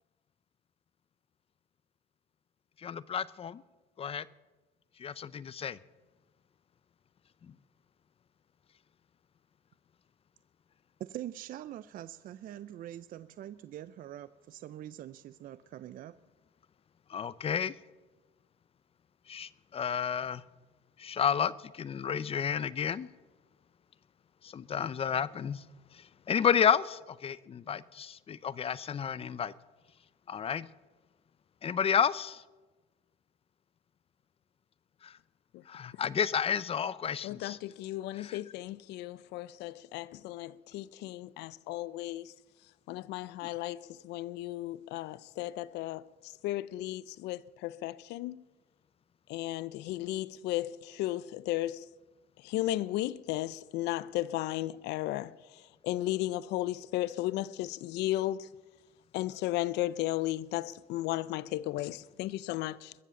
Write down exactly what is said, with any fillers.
If you're on the platform, go ahead. If you have something to say. I think Charlotte has her hand raised. I'm trying to get her up. For some reason, she's not coming up. Okay. Uh, Charlotte, you can raise your hand again. Sometimes that happens. Anybody else? Okay, invite to speak. Okay, I sent her an invite. All right. Anybody else? I guess I answer all questions. Well, Doctor Gee, we want to say thank you for such excellent teaching as always. One of my highlights is when you uh, said that the Spirit leads with perfection and He leads with truth. There's human weakness, not divine error in leading of Holy Spirit. So we must just yield and surrender daily. That's one of my takeaways. Thank you so much.